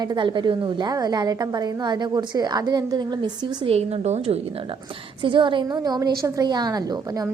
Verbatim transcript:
ആയിട്ട് താല്പര്യമൊന്നുമില്ല. ലാലേട്ടൻ പറയുന്നു അതിനെക്കുറിച്ച് അതിനെന്ത് നിങ്ങൾ മിസ്യൂസ് ചെയ്യുന്നുണ്ടോ എന്ന് ചോദിക്കുന്നുണ്ട്. സിജു പറയുന്നു നോമിനേഷൻ ഫ്രീ ആണല്ലോ, അപ്പോൾ